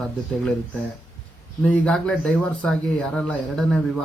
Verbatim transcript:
ಸಾಧ್ಯತೆಗಳಿರುತ್ತೆ. ಇನ್ನು ಈಗಾಗಲೇ ಡೈವರ್ಸ್ ಆಗಿ ಯಾರೆಲ್ಲ ಎರಡನೇ ವಿವಾಹ